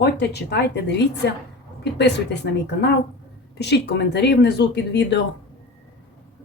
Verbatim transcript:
Ходьте, читайте, дивіться, підписуйтесь на мій канал, пишіть коментарі внизу під відео.